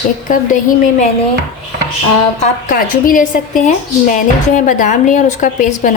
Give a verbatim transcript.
एक कप दही में मैंने आ, आप काजू भी ले सकते हैं, मैंने जो है बादाम लिया और उसका पेस्ट बना